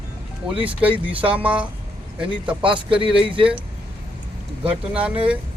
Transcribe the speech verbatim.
Police કઈ દિશામાં એની તપાસ કરી રહી છે. ઘટનાને